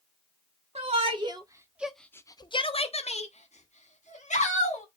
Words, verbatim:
Who are you? Get, get away from me! No!